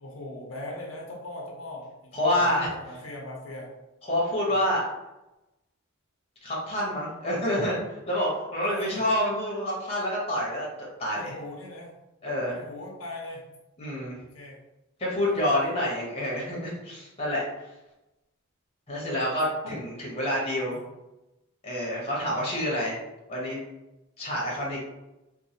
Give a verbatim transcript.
โอ้โหแบดเลยนะต้องอ้อต้องอ้ออีกเพราะว่ามาเฟียมาเฟียเพราะว่าพูดว่าครับท่านมั้งแล้วบอกเออไม่ชอบพูดว่าครับท่านแล้วก็ต่อยแล้วจบตายเลยต่อยหูนี่นะเออต่อยหูตายเลยอืมโอเคแค่พูดยอนิดหน่อยเองเออนั่นแหละแล้วเสร็จแล้วก็ถึงถึงเวลาดีลเออเขาถามว่าชื่ออะไรวันนี้ฉากไอคอนิก